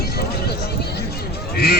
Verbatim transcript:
ఈ